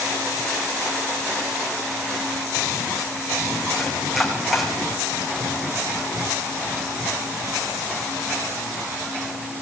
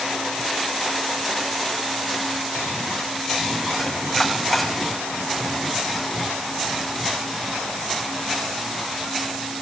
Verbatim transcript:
(no speech)